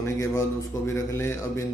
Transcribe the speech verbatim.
होने के बाद उसको भी रख लें। अब इन